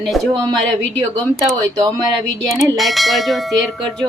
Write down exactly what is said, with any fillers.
અને જો અમારા વિડીયો ગમતા હોય તો અમારા વિડીયોને લાઈક કરજો, શેર કરજો